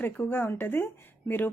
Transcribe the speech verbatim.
ఎక్కువగా ఉంటుంది. మీరు